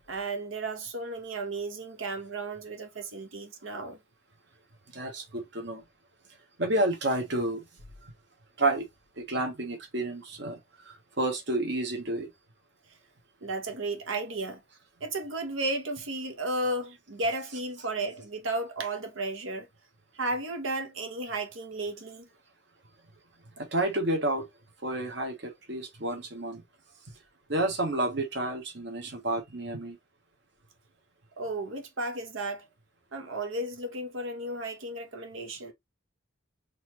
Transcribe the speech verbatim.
And there are so many amazing campgrounds with the facilities now. That's good to know. Maybe I'll try to try a glamping experience uh, first to ease into it. That's a great idea. It's a good way to feel uh get a feel for it without all the pressure. Have you done any hiking lately? I try to get out for a hike at least once a month. There are some lovely trails in the national park near me. Oh, which park is that? I'm always looking for a new hiking recommendation.